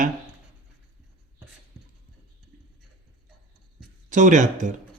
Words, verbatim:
चौऱ्याहत्तर.